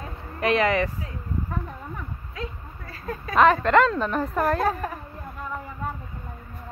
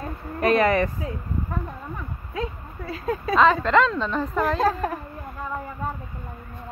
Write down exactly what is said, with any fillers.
Ella es. Sí, Sandra, la mamá. Sí. Ah, esperándonos, estaba allá.